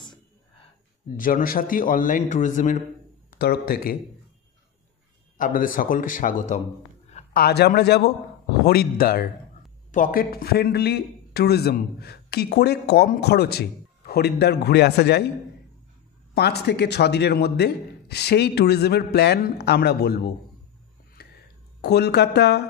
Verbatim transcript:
জনসাথী online ট্যুরিজমের তরফ থেকে আপনাদের সকলকে স্বাগতম। আজ আমরা যাব হরিদ্বার। পকেট ফ্রেন্ডলি ট্যুরিজম, কী করে কম খরচে হরিদ্বার ঘুরে আসা যায় পাঁচ থেকে ছ দিনের মধ্যে, সেই ট্যুরিজমের প্ল্যান আমরা বলবো। কলকাতা